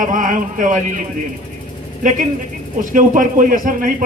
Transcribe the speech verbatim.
वहाँ है उनके वाली लिख दी, लेकिन उसके ऊपर कोई असर नहीं पड़ा।